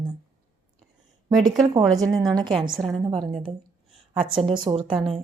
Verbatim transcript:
Medical കോളേജിൽ നിന്നാണ് ക്യാൻസറാണെന്ന് പറഞ്ഞത്. അച്ഛൻ്റെ സുഹൃത്താണ്